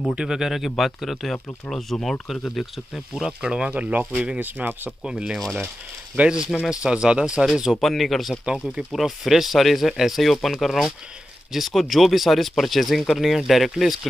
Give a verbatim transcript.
बूटी वगैरह की बात करें तो आप लोग थोड़ा जूम आउट करके देख सकते हैं, पूरा कड़वा का लॉक वीविंग इसमें आप सबको मिलने वाला है। गाइज इसमें मैं ज़्यादा सारीज़ ओपन नहीं कर सकता हूँ क्योंकि पूरा फ्रेश सारीज़ है, ऐसे ही ओपन कर रहा हूँ। जिसको जो भी सारीज़ परचेजिंग करनी है डायरेक्टली